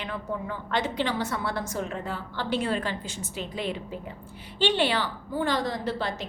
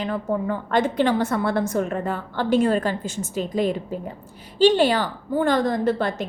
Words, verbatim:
ஏனோ பொண்ணோ அதுக்கு நம்ம சம்மதம் சொல்கிறதா அப்படிங்கிற ஒரு கன்ஃபியூஷன் ஸ்டேட்டில் இருப்பீங்க இல்லையா. மூணாவது வந்து பார்த்திங்க